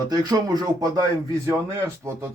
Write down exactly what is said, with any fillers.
От якщо ми вже впадаємо в візіонерство, то